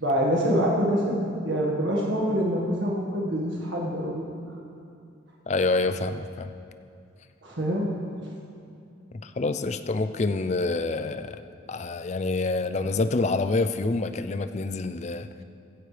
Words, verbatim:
فالناس اللي معاك مثلا يعني ما تبقاش ضامن انك مثلا ممكن تدوس حد او كده. ايوه ايوه فاهمك فاهم. فاهم. خلاص قشطة، ممكن آه، آه، يعني لو نزلت بالعربية في يوم اكلمك ننزل